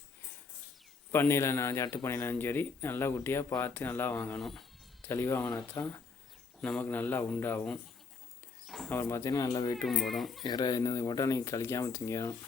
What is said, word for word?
பண்ணையில் நான் ஜட்டு பண்ணினாலும் சரி நல்லா குட்டியாக பார்த்து நல்லா வாங்கணும். தெளிவாக வாங்கினா தான் நமக்கு நல்லா உண்டாகும். அப்புறம் பார்த்திங்கன்னா நல்லா வெயிட்டும் போடும். வேறு என்னது போட்டால் நீங்கள் கழிக்காமல் திங்கணும்.